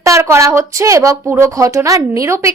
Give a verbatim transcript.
গ্রেফতার করা হচ্ছে এবং পুরো ঘটনার নিরপেক্ষ